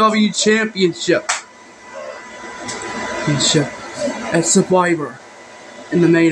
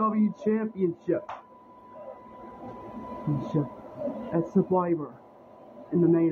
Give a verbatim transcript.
W Championship. Championship at Survivor in the main